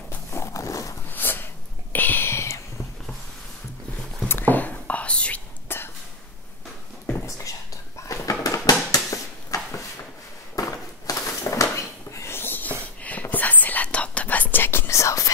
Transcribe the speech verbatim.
Et ensuite, est-ce que j'ai un truc pareil? Oui. Ça c'est la tante de Bastia qui nous a offert